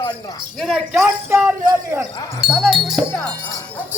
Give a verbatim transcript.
இதை கேட்டார் வேதியர் தலை குடித்தார்.